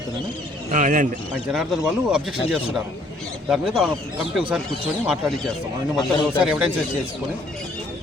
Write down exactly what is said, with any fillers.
జనార్దన్ వాళ్ళు అబ్జెక్షన్ చేస్తున్నారు. దాని మీద కమిటీ ఒకసారి కూర్చొని మాట్లాడి చేస్తాం. మొత్తం ఒకసారి ఎవిడెన్సెస్ చేసుకొని